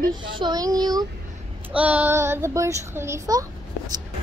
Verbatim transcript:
I'll be showing you uh, the Burj Khalifa.